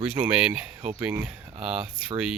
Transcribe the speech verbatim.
Original man helping uh, three